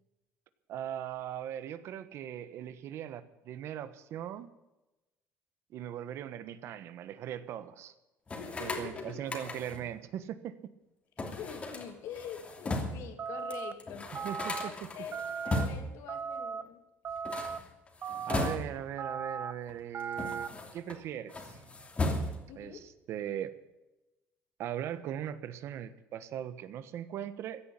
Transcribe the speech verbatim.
Ah, a ver, yo creo que elegiría la primera opción y me volvería un ermitaño, me alejaría de todos. Porque así no tengo que leer mentes. Sí, correcto. A ver, tú hazme una. A ver, a ver, a ver, a ver. eh, ¿qué prefieres? Ujú. Este, hablar con una persona de tu pasado que no se encuentre